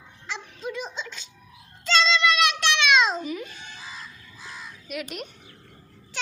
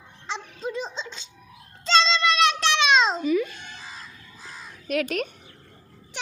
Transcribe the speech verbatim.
ఏంటి